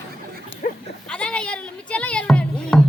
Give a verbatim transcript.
அதான் ஏறுல மிச்சம் எல்லாம் ஏறுல